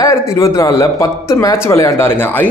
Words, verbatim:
ரெண்டாயிரத்தி இருபத்தி நாலுல பத்து மேட்ச் விளையாண்டாருங்க.